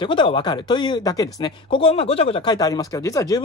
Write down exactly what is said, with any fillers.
ということがわかるというだけですね。ここはまあごちゃごちゃ書いてありますけど、実は十分